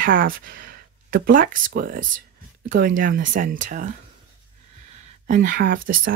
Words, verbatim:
have the black squares going down the center and have the